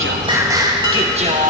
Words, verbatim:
Good job.